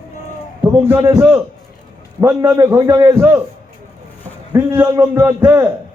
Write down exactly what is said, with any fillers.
도봉산에서 만남의 광장에서 민주당 놈들한테